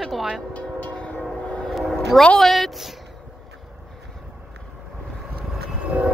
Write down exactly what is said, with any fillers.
Took a while. Roll it!